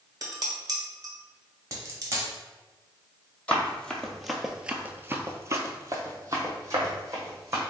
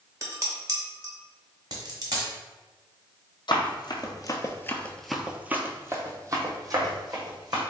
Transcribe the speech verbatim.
(no speech)